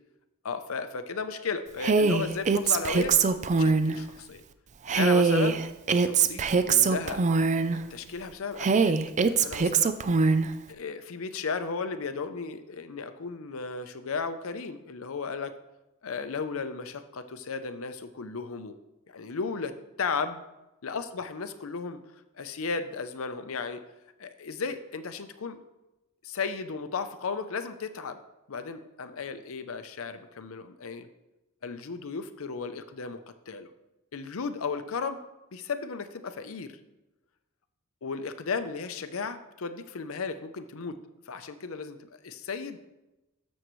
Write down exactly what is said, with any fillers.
آه، ف فكده مشكلة، فهي اللغة Hey, إزاي it's بتطلع لوحدها pixel بشكل porn. شخصية. أنا مثلًا Hey, it's في بيت pixel بيعملها porn. تشكيلها بسبب أبيات، Hey, it's أنا مثلًا pixel porn. آآ في بيت شعر هو اللي بيدعوني إني أكون آه، شجاع وكريم، اللي هو قال لك آآ لولا المشقة ساد الناس كلهم، يعني لولا التعب لأصبح الناس كلهم أسياد أزمانهم، يعني أ إزاي أنت عشان تكون سيد ومطاع في قومك لازم تتعب، وبعدين قام قايل إيه بقى الشاعر مكمّل وقام قايل: "الجود يفقر والإقدام قتّال." الجود أو الكرم بيسبب إنك تبقى فقير. والإقدام اللي هي الشجاعة بتودّيك في المهالك، ممكن تموت، فعشان كده لازم تبقى السيد